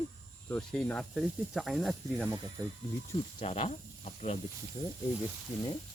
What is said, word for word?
তো সেই নার্সারিতে চায়না থ্রি নামক একটা লিচুর চারা আপনারা দেখতে পাবেন এই যে স্ক্রিনে